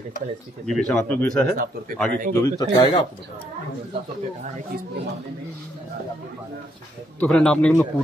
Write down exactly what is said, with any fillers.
विवेचनात्मक विषय है, आगे जो भी तथ्य आएगा आपको बताएंगे। तो फ्रेंड आपने